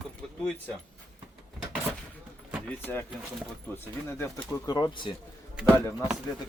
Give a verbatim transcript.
Комплектується. Дивіться, як він комплектується. Він йде в такій коробці. Далі в нас йде